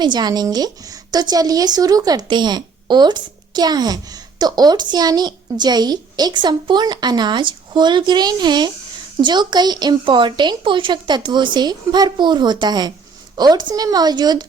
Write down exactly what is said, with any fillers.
में जानेंगे। तो चलिए शुरू करते हैं। ओट्स क्या है? तो ओट्स यानी जई एक संपूर्ण अनाज होल ग्रेन है जो कई इम्पोर्टेंट पोषक तत्वों से भरपूर होता है। ओट्स में मौजूद